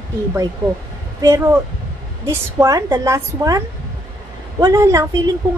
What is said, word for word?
tibay ko. Pero, this one, the last one, wala lang. Feeling ko